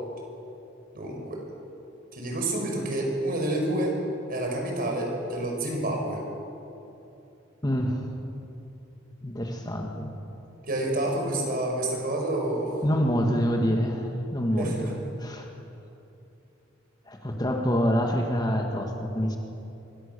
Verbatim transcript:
Dunque, ti dico subito che una delle due è la capitale dello Zimbabwe. Mm, interessante. Ti ha aiutato questa, questa cosa o... Non molto, devo dire, non molto. Purtroppo l'Africa è tosta, quindi